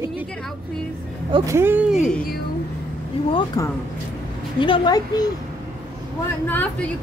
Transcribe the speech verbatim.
Can you get out, please? Okay. Thank you. You're welcome. You don't like me? What? Not after you